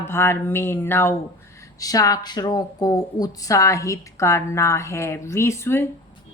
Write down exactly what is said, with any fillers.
भर में नव साक्षरों को उत्साहित करना है। विश्व